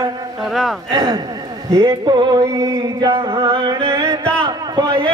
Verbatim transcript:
ये कोई जानता